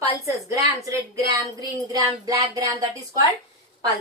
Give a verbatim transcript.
pulses, grams, red gram, green gram, black gram, that is called